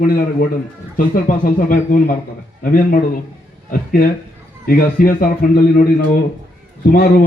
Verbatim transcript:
Golden ಸ್ವಲ್ಪ ಸ್ವಲ್ಪ ಸ್ವಲ್ಪ ಸ್ವಲ್ಪ ಎತ್ಕೊಂಡು ಮಾಡ್ತಾರೆ. ನಾವೇನು ಮಾಡೋದು? ಅದಕ್ಕೆ ಈಗ ಸಿ ಎಸ್ ಆರ್ ಫಂಡಲ್ಲಿ ನೋಡಿ ನಾವು ಸುಮಾರು